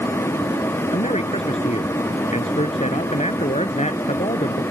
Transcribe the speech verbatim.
A Merry Christmas to you. And Spook set up, and afterwards, that Cabaldo